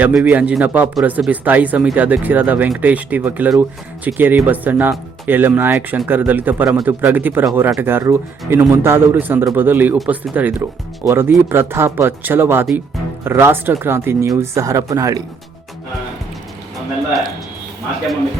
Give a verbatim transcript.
ಎಂವಿವಿ ಅಂಜಿನಪ್ಪ, ಪುರಸಭೆ ಸ್ಥಾಯಿ ಸಮಿತಿ ಅಧ್ಯಕ್ಷರಾದ ವೆಂಕಟೇಶ್, ಟಿ ವಕೀಲರು ಚಿಕ್ಕೇರಿ ಬಸಣ್ಣ, ಎಲ್ ಎಂ ನಾಯಕ್, ಶಂಕರ್, ದಲಿತ ಪರ ಮತ್ತು ಪ್ರಗತಿಪರ ಹೋರಾಟಗಾರರು ಇನ್ನು ಮುಂತಾದವರು ಸಂದರ್ಭದಲ್ಲಿ ಉಪಸ್ಥಿತರಿದ್ದರು. ವರದಿ ಪ್ರತಾಪ ಛಲವಾದಿ, ರಾಷ್ಟ್ರ ಕ್ರಾಂತಿ ನ್ಯೂಸ್, ಹರಪನಹಳ್ಳಿ.